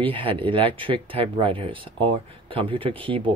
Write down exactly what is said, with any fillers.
We had electric typewriters or computer keyboards.